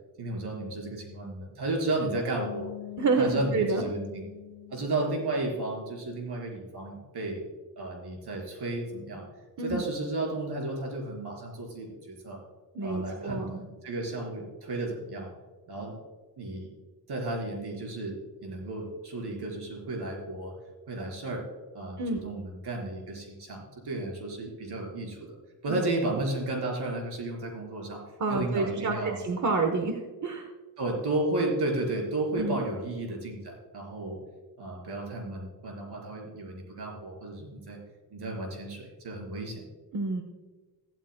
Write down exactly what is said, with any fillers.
今天我知道你们是这个情况的，他就知道你在干活，他知道你会积极是的。冷静，他知道另外一方就是另外一个乙方被，呃，你在催怎么样，所以他实时知道动态之后，他就能马上做自己的决策，呃，没来判错。断这个项目推得怎么样。然后你在他的眼里就是也能够树立一个就是会来活、会来事儿，呃，主嗯。动能干的一个形象，这对你来说是比较有益处的。不太建议把闷声干大事儿那个是用在工作上，跟啊，对，领导就是要看情况而定。呃，都会对对对，都汇报嗯。有意义的进展，然后，呃，不要太闷，不然的话他会以为你不干活，或者是你在你在玩潜水，这很危险。嗯。